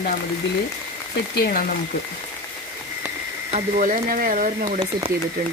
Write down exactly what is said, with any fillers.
രണ്ടാമത് ഇതിൽ സെറ്റ് ചെയ്യണം നമുക്ക്. അതുപോലെ തന്നെ വേറെ ഒരെണ്ണം കൂടെ സെറ്റ് ചെയ്തിട്ടുണ്ട്.